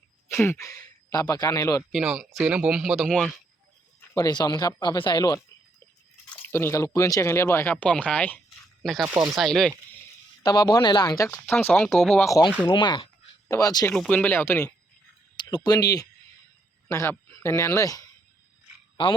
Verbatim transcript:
รับประกันให้โหลดพี่น้องซื้อน้ำผมบ่ต้องห่วงบ่ได้ซ่อมครับเอาไปใส่โหลดตัวนี้กับลูกปืนเช็คให้เรียบร้อยครับพร้อมขายนะครับพร้อมใส่เลยแต่ว่าบ่ทันได้ล้างจักทั้งสองตัวเพราะว่าของถึงลงมาแต่ว่าเช็คลูกปืนไปแล้วตัวนี้ลูกปืนดีนะครับแน่นๆเลย